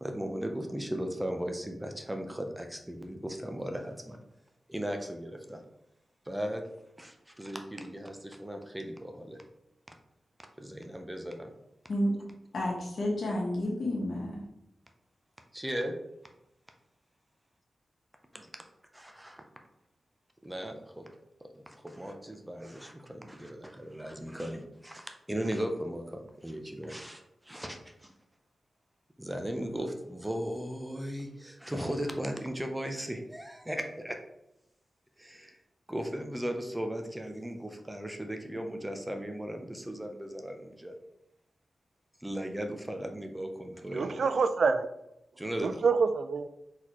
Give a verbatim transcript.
بعد مامانه گفت میشه لطفاً وایسید بچه‌م میخواد عکس بگیره. گفتم آره حتما. این عکس رو گرفتم. بعد یکی دیگه هستش اونم خیلی باحاله. بذار اینم بذارم. این عکس جنگی بیمه. چیه؟ نه خب خب ما چیز ورزش میکنیم دیگه بالاخره رزم میکنیم. اینو نگاه کن ماکان، این یکی رو. زنه میگفت وای تو خودت باید اینجا وایسی. گفتم بذار صحبت کردیم، گفت قرار شده که بیا مجسمه ما رو بسازن بزنن اینجا. لگد و فقط نگاه کن تو. دکتر خسروی. جون دکتر خسروی.